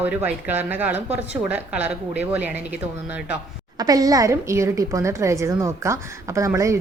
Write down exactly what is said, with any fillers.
ഒരു വൈറ്റ് കളറിനെക്കാളും കുറച്ചുകൂടെ കളർ കൂടിയ പോലെയാണ് എനിക്ക് തോന്നുന്നത് കേട്ടോ. അപ്പോൾ എല്ലാവരും ഈ ഒരു ടിപ്പ് ഒന്ന് ട്രൈ ചെയ്ത് നോക്കുക. അപ്പോൾ നമ്മൾ